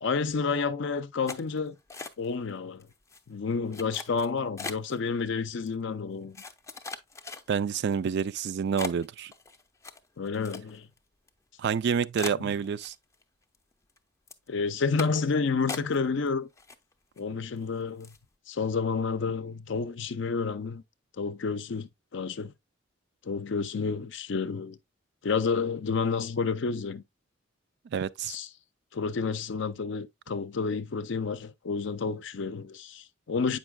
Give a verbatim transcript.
Aynısını ben yapmaya kalkınca olmuyor ama. Bunun bir açıklaman var mı? Yoksa benim beceriksizliğimden dolayı mı? Bence senin beceriksizliğin ne oluyordur? Öyle mi? Hangi yemekleri yapmayı biliyorsun? Ee, senin aksine yumurta kırabiliyorum. Onun dışında son zamanlarda tavuk pişirmeyi öğrendim. Tavuk göğsü daha çok. Tavuk göğsünü pişiriyorum. Biraz da dümenden spor yapıyoruz ya. Evet. Protein açısından tabii tavukta da iyi protein var. O yüzden tavuk pişiriyorum. Onun dışında